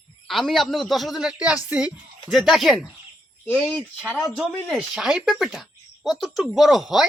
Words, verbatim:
আমি আপনাকে দর্শকের জন্য একটা আসছি যে দেখেন এই সারা জমিনে শাহী পেঁপেটা কতটুকু বড় হয়